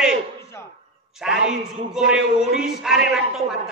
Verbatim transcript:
সারি যুগরে ওড়িশারে রাখতে পারত